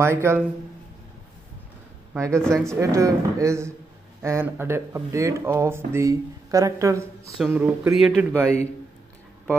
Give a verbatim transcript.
Michael Michael thinks it is an update of the character Sumru created by